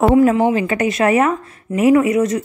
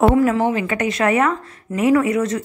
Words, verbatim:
ఓం నమో వెంకటేశాయ. నేను ఈరోజు